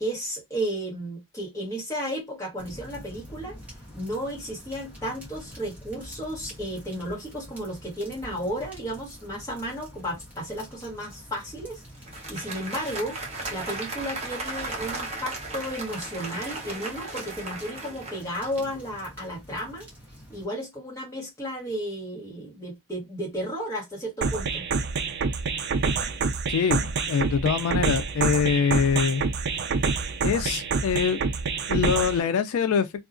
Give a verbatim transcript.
es eh, que en esa época, cuando hicieron la película, no existían tantos recursos eh, tecnológicos como los que tienen ahora, digamos, más a mano, para hacer las cosas más fáciles. Y sin embargo, la película tiene un impacto emocional en uno porque te mantiene como pegado a la, a la trama. Igual es como una mezcla de, de, de, de terror hasta cierto punto. Sí, eh, de todas maneras. Eh, es eh, lo, la gracia de los efectos